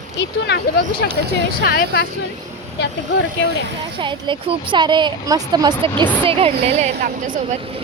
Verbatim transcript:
इथून असं बघू शकता तुम्ही शाळेपासून त्यात घर केवढे. शाळेतले खूप सारे मस्त मस्त किस्से घडलेले आहेत आमच्यासोबत.